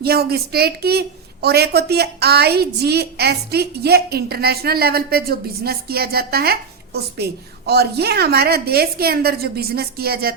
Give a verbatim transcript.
ये होगी स्टेट की, और एक होती है आई जी एस टी, ये इंटरनेशनल लेवल पे जो बिजनेस किया जाता है उस पे। और ये हमारे देश के अंदर जो बिजनेस किया जाता है